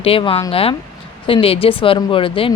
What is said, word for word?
டே வாங்க. ஸோ இந்த எட்ஜஸ் வரும்பொழுது